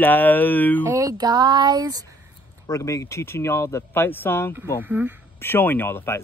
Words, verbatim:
Hello. Hey guys. We're gonna be teaching y'all the fight song. Well, mm-hmm. showing y'all the fight